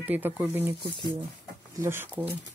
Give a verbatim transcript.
Ты такой бы не купила для школы.